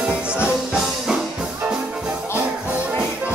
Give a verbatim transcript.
(no speech)